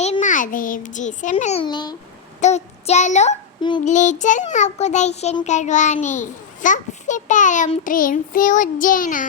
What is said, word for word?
महादेव जी से मिलने। तो चलो ले चल आपको दर्शन करवाने। सबसे पहले हम ट्रेन से उज्जैन